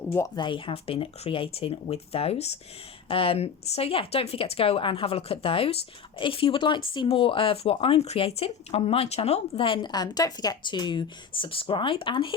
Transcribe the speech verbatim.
what they have been creating with those. Um, so yeah, don't forget to go and have a look at those. If you would like to see more of what I'm creating on my channel, then um, don't forget to subscribe and hit